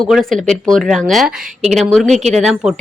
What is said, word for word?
கூட சில பேர் போடுறாங்க. இங்கே நான் முருங்கைக்கீரை தான் போட்டேன்.